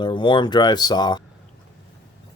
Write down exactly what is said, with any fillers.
A warm drive saw.